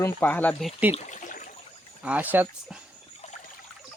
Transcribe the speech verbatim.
पाहायला भेटतील अशाच